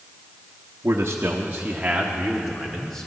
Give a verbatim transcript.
Were the stones he had real diamonds?